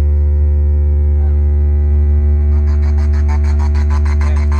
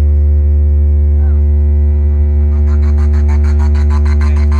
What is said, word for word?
(no speech)